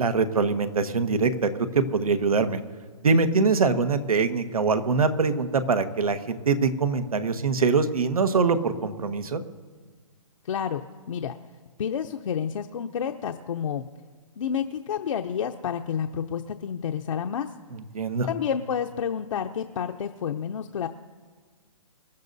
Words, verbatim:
La retroalimentación directa creo que podría ayudarme. Dime, ¿tienes alguna técnica o alguna pregunta para que la gente dé comentarios sinceros y no solo por compromiso? Claro, mira, pide sugerencias concretas como, dime qué cambiarías para que la propuesta te interesara más. Entiendo. También puedes preguntar qué parte fue menos clara